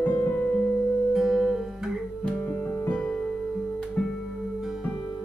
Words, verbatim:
(no speech)